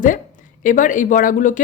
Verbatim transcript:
এবার এই বড়াগুলোকে